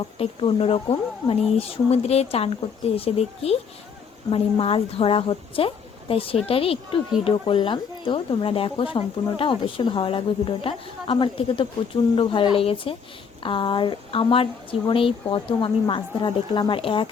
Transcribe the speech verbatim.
ব্লগটা একটু অন্যরকম, মানে সমুদ্রে চান করতে এসে দেখি মানে মাছ ধরা হচ্ছে, তাই সেটারই একটু ভিডিও করলাম। তো তোমরা দেখো সম্পূর্ণটা, অবশ্যই ভালো লাগবে ভিডিওটা। আমার থেকে তো প্রচণ্ড ভালো লেগেছে। আর আমার জীবনে এই প্রথম আমি মাছ ধরা দেখলাম, আর এক